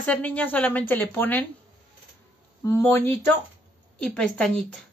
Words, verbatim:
hacer, niñas, solamente le ponen moñito y pestañita.